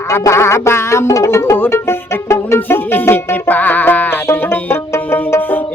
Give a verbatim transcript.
বাবা মোর পুঞ্জি পারে